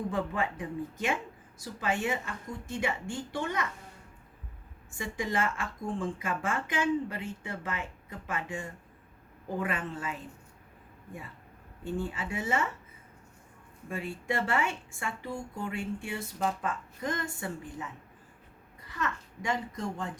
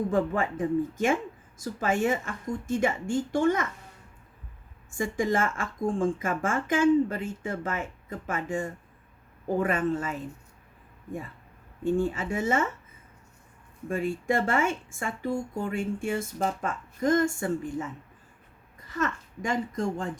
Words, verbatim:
berbuat demikian supaya aku tidak ditolak setelah aku mengkabarkan berita baik kepada orang lain. Ya, ini adalah berita baik satu Korintius bab ke sembilan. Hak dan kewajipan.